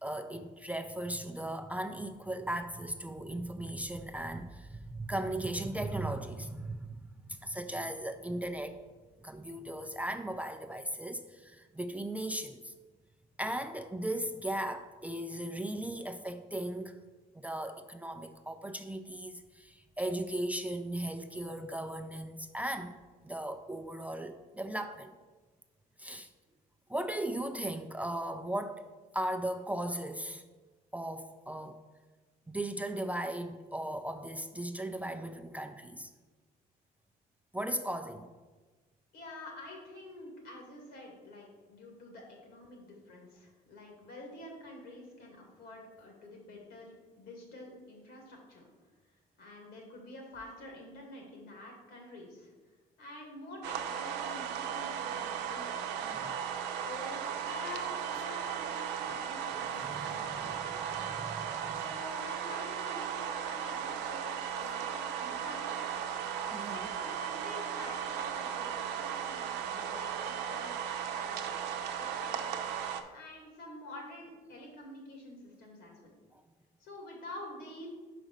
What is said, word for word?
Uh, it refers to the unequal access to information and communication technologies, such as internet, computers, and mobile devices between nations. And this gap is really affecting the economic opportunities, education, healthcare, governance, and the overall development. What do you think? Uh, what are the causes of uh, digital divide or of this digital divide between countries? What is causing? Yeah, I think, as you said, like due to the economic difference, like wealthier countries can afford uh, to the better digital infrastructure, and there could be a faster internet in that countries and more transparent digital uh, standards. So there are the social programs which uh, happens. So there could be also, as you said, a lot of infrastructure. Like in countries like China, they already have the better internet uh, coverage and some modern telecommunication systems as well. So without these